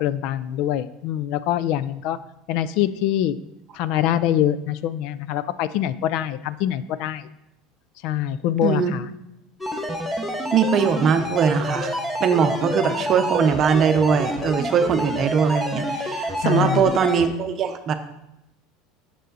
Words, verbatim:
เปลืองตังค์ด้วยอืมแล้วก็อีกอย่างหนึ่งก็เป็นอาชีพที่ทำรายได้ได้เยอะนะช่วงนี้นะคะแล้วก็ไปที่ไหนก็ได้ทำที่ไหนก็ได้ใช่คุณโบล่ะคะมีประโยชน์มากเลยนะคะเป็นหมอก็คือแบบช่วยคนในบ้านได้ด้วยเออช่วยคนอื่นได้ด้วยอะไรอย่างเงี้ยสำหรับโบตอนนี้โบอยากแบบ